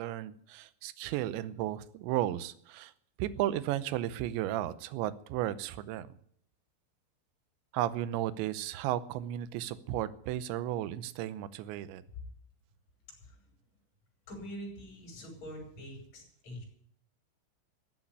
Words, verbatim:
learn skill in both roles, people eventually figure out what works for them. Have you noticed how community support plays a role in staying motivated? Community support makes a